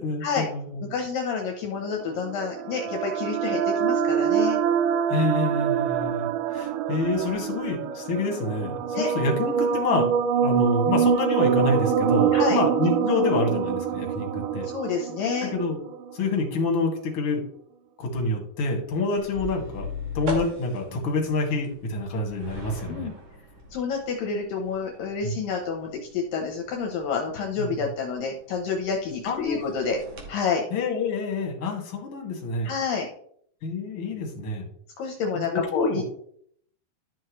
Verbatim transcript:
うん、はい。うん。昔ながらの着物だとだんだんね、やっぱり着る人減ってきますからね。ええええええええええ。ええ、それすごい素敵ですね。それこね。そ焼肉って、まあ、あの、ま、そんなにはいかないですけど、はい。ま、日常ではあるじゃないですか、焼肉って。そうですね。だけど、そういう風に着物を着てくれることによって、友達もなんか、ともだなんか特別な日みたいな感じになりますよね。うん。そうなってくれるとおも嬉しいなと思って着てったんです。彼女の、あの、誕生日だったので、誕生日焼肉あということで、はい。あ、ええええええええ。あ、そうなんですね。はい。ええ、いいですね。少しでもなんかこう、い